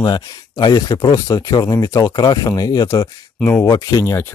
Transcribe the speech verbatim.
А если просто черный металл крашеный, это, ну, вообще ни о чем.